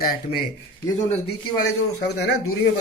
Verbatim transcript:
act में ये जो नजदीकी वाले जो शब्द है ना दूरी में